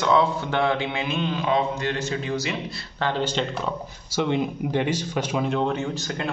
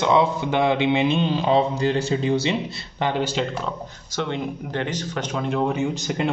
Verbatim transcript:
of the remaining of the residues in the harvested crop. So when there is first one is overuse, second